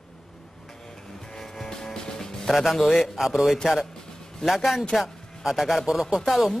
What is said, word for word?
tratando de aprovechar la cancha, atacar por los costados.